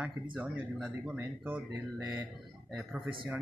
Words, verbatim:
anche bisogno di un adeguamento delle eh, professionalità